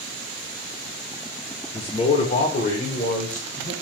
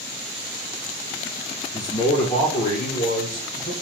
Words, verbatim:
This mode of operating was